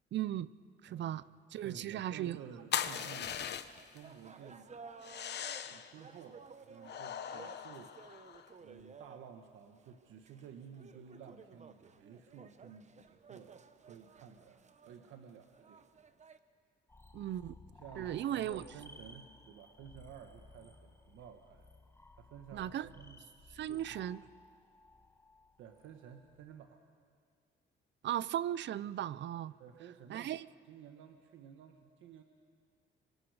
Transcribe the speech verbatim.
嗯，是吧？就是其实还是有的。对对，像在中国电影呃之后，嗯，这首次为大浪潮，就只是这一部追浪片的为数这么多可以看的，可以看得了的电影。嗯，是因像为我那个《封神》，对吧？《封神二》就拍得很很爆了，哎，那《封神二》哪个一分神对《封神》《封神榜》，啊？封神榜哦，对《封神》嘛，哎，今年刚去年刚今年